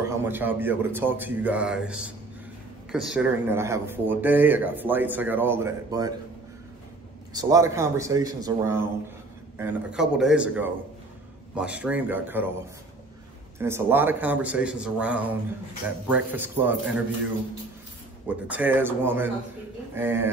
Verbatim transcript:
how much I'll be able to talk to you guys, considering that I have a full day, I got flights, I got all of that. But it's a lot of conversations around, and a couple days ago, my stream got cut off. And it's a lot of conversations around that Breakfast Club interview with the Tez woman and